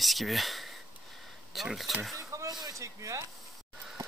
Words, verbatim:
Mis gibi. Türül türül.